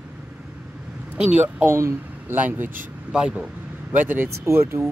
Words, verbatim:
in your own language Bible, whether it's Urdu,